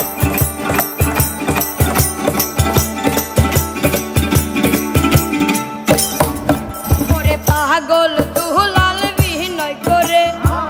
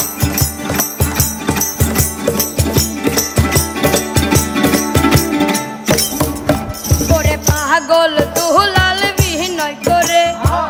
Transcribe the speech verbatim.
পাগল দুলাল বিনয় করে